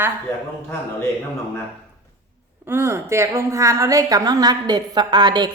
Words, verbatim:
แจกลงท่านเอาเลขน้ำน้องนัดเออแจกลงทานเอาเลขกับน้องนัดเด็ดอ่าเด็ก